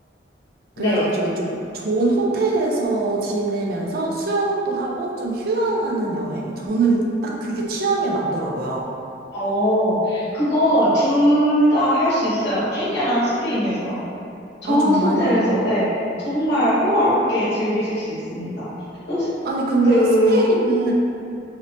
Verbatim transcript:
네, 좀, 좀 좋은 호텔에서 지내면서 수영도 하고 좀 휴양하는 여행? 저는 딱 그게 취향에 맞더라고요. 그거 둘 다 할 수 있어요. 케냐랑 스페인에서. 아, 좋은 호텔에서, 정말요? 네, 정말 호화롭게 즐기실 수 있습니다. 혹시, 아니, 근데 그, 스페인